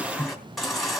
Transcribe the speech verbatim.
(no speech)